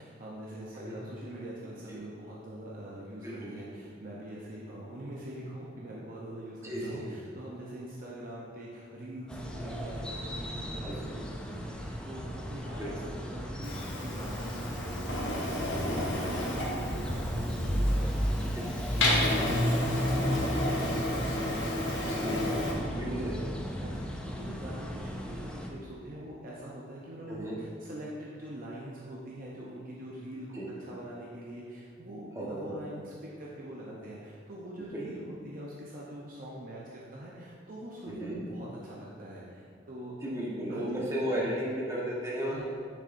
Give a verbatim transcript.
आप जैसे सभी सोशल मीडिया आजकल सभी लोग बहुत ज़्यादा अ, यूज़ करते हैं। मैं भी ऐसे अ, उन्हीं में से एक हूँ कि मैं भी बहुत ज़्यादा यूज़ जी, करता हूँ। जी। तो हम जैसे इंस्टाग्राम पे रील्स वगैरह अ, स्क्रॉल करते हाँ जी। रहते हैं। तो कहीं न कहीं बिल्कुल। सोशल मीडिया पे हम जो है अ, रील्स वगैरह देखते हैं तो कहीं न कहीं हमारा जो फ़ोकस है वो उस चीज़ पे रहता है। तो कहीं न कहीं जो है हमारा जो फ़ोकस बिल्कुल। होता है हम जो ज़्यादा देखते हैं जो रील्स क्लिप्स होते हैं वो ऐसा होता है कि उन्होंने हाँ वो जी। सेलेक्टेड जो लाइन्स होती हैं जो उनकी जो रील को जी। अच्छा बनाने के लिए वो हाँ, जो है हाँ, वो हाँ। लाइन्स पिक करके वो लगाते हैं। तो वो जो रील बिल्कुल। होती है उसके साथ जो वो सॉन्ग मैच करता है तो वो हुँ, सुनने में हुँ। बहुत अच्छा लगता है। तो जी, बिल्कुल, हाँ जी। ऊपर से वो एडिटिंग भी कर देते हैं और